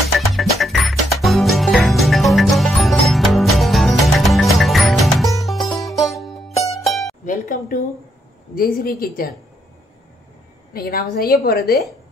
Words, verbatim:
Welcome to Jayashree kitchen. இன்றைக்கி நாம் செய்ய போகிறது